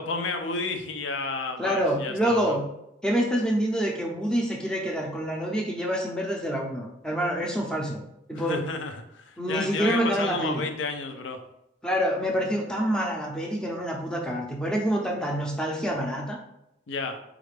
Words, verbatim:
ponme a Woody y a Buzz y Claro, ya está, ¿no? luego, ¿qué me estás vendiendo de que Woody se quiere quedar con la novia que lleva sin ver desde la uno? Hermano, es un falso. Tipo, ni Ya, ya siquiera habían me cabe en pasado la como peli. veinte años, bro. Claro, me pareció tan mala la peli que no me la pude acabar. Tipo, era como tanta nostalgia barata. Ya.